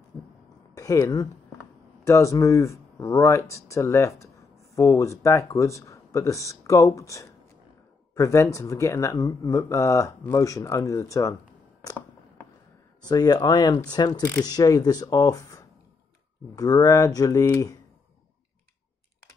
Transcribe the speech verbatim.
pen does move right to left, forwards, backwards, but the sculpt prevents him from getting that m uh, motion, only the turn. So yeah, I am tempted to shave this off gradually